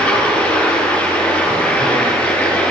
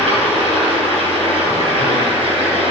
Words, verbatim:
(no speech)